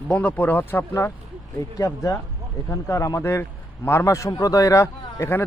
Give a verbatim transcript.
বন্ধ পড়ে হচ্ছে আপনার এই ক্যাবজা। এখানকার আমাদের মারমা সম্প্রদায়েরা এখানে